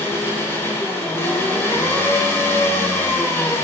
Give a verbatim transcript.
(no speech)